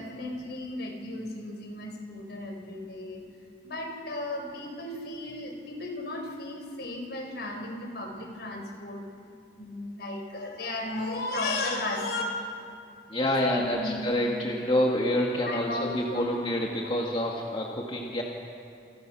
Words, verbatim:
definitely reduce using my scooter every day. But uh, people feel people do not feel safe while traveling with public transport. Mm, Like uh, there are no proper bus. Yeah, yeah, that's correct. Indoor air can also be polluted because of uh, cooking gas.